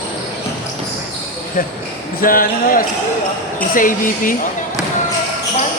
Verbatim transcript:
Sa ano na, sa A B P.